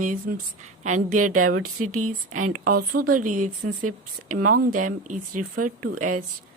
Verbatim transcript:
organisms and their diversities, and also the relationships among them is referred to as